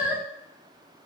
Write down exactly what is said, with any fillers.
(no speech)